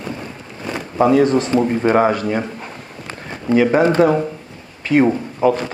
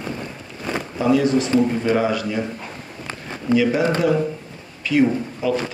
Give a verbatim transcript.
Pan Jezus mówi wyraźnie: nie będę pił od